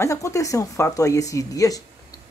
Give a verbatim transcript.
Mas aconteceu um fato aí esses dias